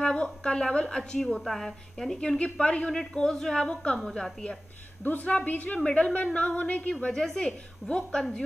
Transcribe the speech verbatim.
है वो का लेवल अचीव होता है, यानी कि उनकी पर यूनिट कॉस्ट जो है वो कम हो जाती है। दूसरा, बीच में मिडल मैन ना होने की वजह से वो कंज्यूमर